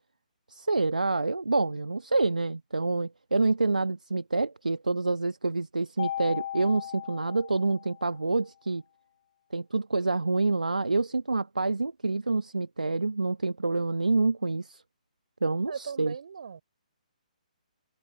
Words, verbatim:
Será? Eu, bom, eu não sei, né? Então, eu não entendo nada de cemitério, porque todas as vezes que eu visitei cemitério, eu não sinto nada, todo mundo tem pavor, diz que tem tudo coisa ruim lá. Eu sinto uma paz incrível no cemitério, não tenho problema nenhum com isso. Então, não Eu sei. também não.